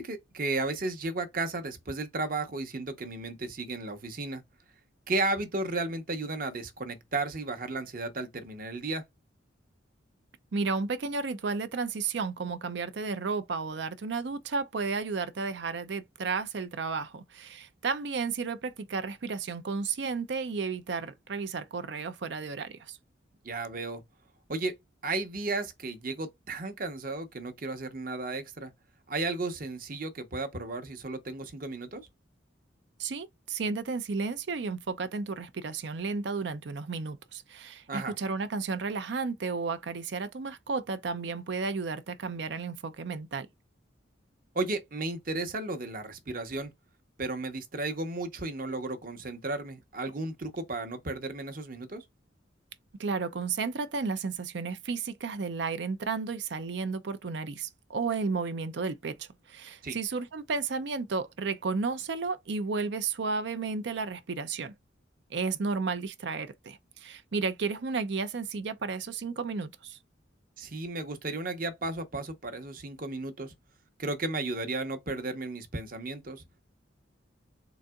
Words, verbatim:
Que que a veces llego a casa después del trabajo y siento que mi mente sigue en la oficina. ¿Qué hábitos realmente ayudan a desconectarse y bajar la ansiedad al terminar el día? Mira, un pequeño ritual de transición como cambiarte de ropa o darte una ducha puede ayudarte a dejar detrás el trabajo. También sirve practicar respiración consciente y evitar revisar correos fuera de horarios. Ya veo. Oye, hay días que llego tan cansado que no quiero hacer nada extra. ¿Hay algo sencillo que pueda probar si solo tengo cinco minutos? Sí, siéntate en silencio y enfócate en tu respiración lenta durante unos minutos. Ajá. Escuchar una canción relajante o acariciar a tu mascota también puede ayudarte a cambiar el enfoque mental. Oye, me interesa lo de la respiración, pero me distraigo mucho y no logro concentrarme. ¿Algún truco para no perderme en esos minutos? Claro, concéntrate en las sensaciones físicas del aire entrando y saliendo por tu nariz o el movimiento del pecho. Si Sí. surge un pensamiento, reconócelo y vuelve suavemente a la respiración. Es normal distraerte. Mira, ¿quieres una guía sencilla para esos cinco minutos? Sí, me gustaría una guía paso a paso para esos cinco minutos. Creo que me ayudaría a no perderme en mis pensamientos.